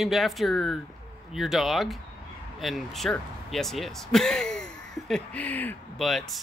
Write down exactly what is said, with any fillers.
Named after your dog, and sure, yes he is. But